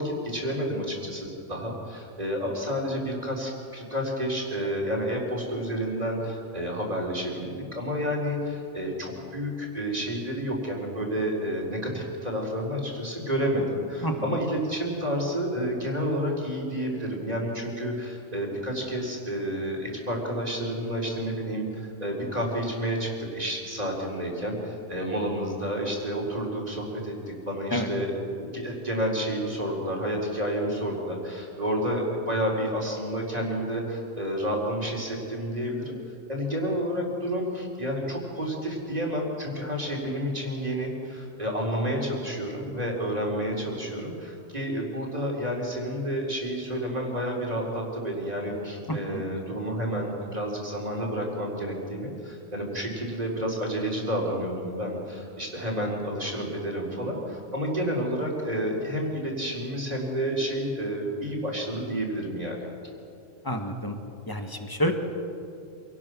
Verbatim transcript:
Vakit geçiremedim açıkçası daha. Eee, ama sadece birkaç birkaç kez, eee, yani e-posta üzerinden, eee, haberleşebildik ama yani, eee, çok büyük, eee, şeyleri yok yani böyle, eee, negatif bir taraflarını açıkçası göremedim. Hı hı. Ama iletişim tarzı, eee, genel olarak iyi diyebilirim. Yani çünkü, eee, birkaç kez, eee, ekip arkadaşlarımla, işte, ne bileyim, eee, bir kahve içmeye çıktık iş saatindeyken. Eee, molamızda, işte, oturduk, sohbet ettik. Bana, Evet. işte, ge genel şeyimi sordular, hayat hikâyemi sordular ve orada bayağı bir aslında kendimi de, eee, rahatlamış hissettim diyebilirim. Yani genel olarak durum, yani, çok pozitif diyemem çünkü her şey benim için yeni. Eee, anlamaya çalışıyorum ve öğrenmeye çalışıyorum ki, eee, burada, yani, senin de şeyi söylemen bayağı bir rahatlattı beni. Yani, Hı hı. eee, durumu hemen birazcık zamana bırakmam gerektiğini, yani, bu şekilde biraz aceleci davranıyordum ben. İşte, hemen alışırım ederim falan ama genel olarak, eee, hem iletişimimiz hem de şey, eee, iyi başladı diyebilirim yani. Anladım. Yani, şimdi şöyle